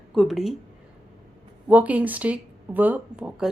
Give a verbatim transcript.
कुबडी, walking stick व walker